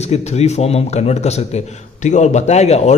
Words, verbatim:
इसके three form हम convert कर सकते हैं, ठीक है। और बताया गया और